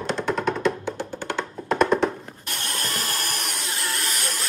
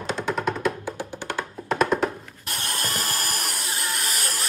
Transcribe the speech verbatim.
(no speech)